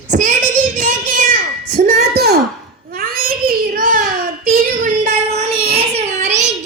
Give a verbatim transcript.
सेठ जी देखिए, सुना तो